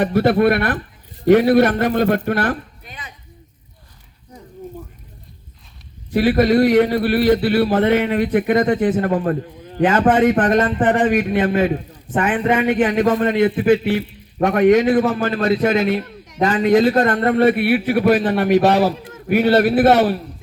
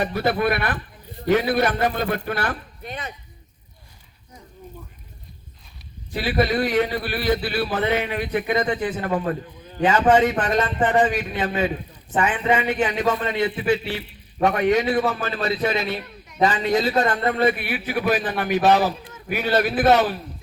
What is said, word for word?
అద్భుత పూరణ ఏనుగురు అంద్రముల పట్టున చిలుకలు ఏనుగులు ఎద్దులు మొదలైనవి చక్కెరతో చేసిన బొమ్మలు. వ్యాపారి పగలంతారా వీటిని అమ్మాడు. సాయంత్రానికి అన్ని బొమ్మలను ఎత్తిపెట్టి ఒక ఏనుగు బొమ్మని మరిచాడని దాన్ని ఎలుక రంధ్రంలోకి ఈడ్చుకుపోయిందన్న మీ భావం వీనుల విందుగా ఉంది.